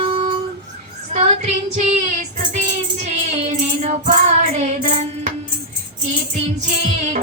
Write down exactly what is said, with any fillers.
స్తోత్రించి స్తుతించి నిన్ను పాడేదన్, కీర్తించి